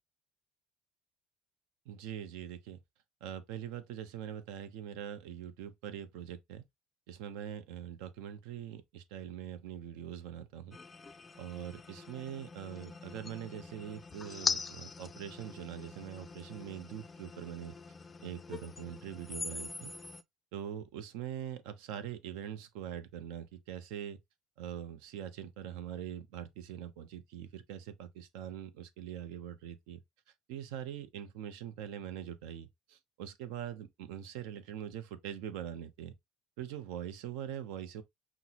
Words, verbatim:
जी, जी। देखिए अ, पहली बात तो जैसे मैंने बताया कि मेरा यूट्यूब पर ये प्रोजेक्ट है, जिसमें मैं अ, डॉक्यूमेंट्री स्टाइल में अपनी वीडियोज़ बनाता हूँ। और इसमें अ, अगर मैंने जैसे एक अ, ऑपरेशन चुना, जैसे मैं ऑपरेशन मेघदूत के ऊपर मैंने एक डॉक्यूमेंट्री वीडियो बनाई थी। तो उसमें अब सारे इवेंट्स को ऐड करना कि कैसे अ, सियाचिन पर हमारे भारतीय सेना पहुँची थी, फिर कैसे पाकिस्तान उसके लिए आगे बढ़ रही थी। तो ये सारी इन्फॉर्मेशन पहले मैंने जुटाई। उसके बाद उनसे रिलेटेड मुझे फुटेज भी बनाने थे। फिर जो वॉइस ओवर है, वॉइस